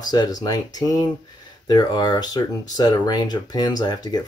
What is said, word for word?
set is nineteen. There are a certain set of range of pins I have to get